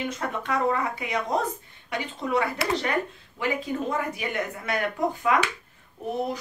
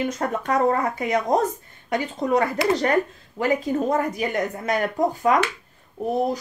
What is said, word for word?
في هذه القاروره هكايا غوز غادي تقولوا راه ديال الرجال ولكن هو راه ديال زعما بوغ فام. و